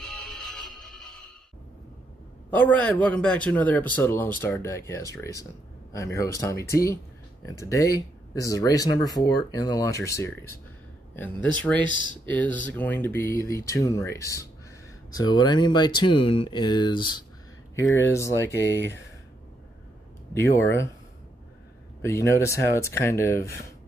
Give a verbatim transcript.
Alright, welcome back to another episode of Lone Star Diecast Racing. I'm your host, Tommy T, and today, this is race number four in the Launcher Series. And this race is going to be the tune race. So what I mean by tune is, here is like a Deora, but you notice how it's kind of